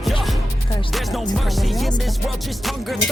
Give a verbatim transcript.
There's no mercy in this world, just hunger.